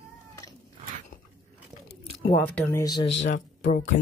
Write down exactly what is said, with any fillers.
What I've done is, is I've broken